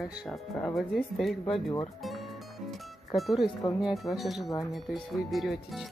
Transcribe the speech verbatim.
шапка. А вот здесь стоит бобер, который исполняет ваше желание. То есть вы берете